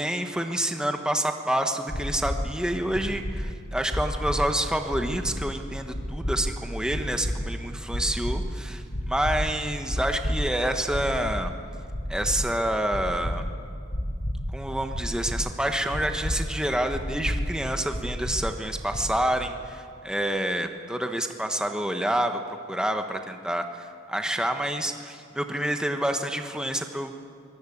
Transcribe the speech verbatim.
e foi me ensinando passo a passo tudo que ele sabia, e hoje acho que é um dos meus áudios favoritos, que eu entendo tudo assim como ele, né? Assim como ele me influenciou. Mas acho que essa, essa, como vamos dizer assim, essa paixão já tinha sido gerada desde criança, vendo esses aviões passarem. É, toda vez que passava eu olhava, procurava para tentar achar, mas meu primo ele teve bastante influência para eu